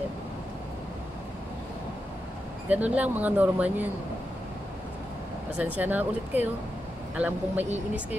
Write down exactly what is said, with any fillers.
Ganun lang mga norma niyan. Pasensya na ulit kayo. Alam kong maiinis kayo.